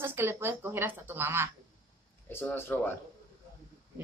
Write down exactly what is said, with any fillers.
que le puedes coger hasta tu mamá. Eso no es robar.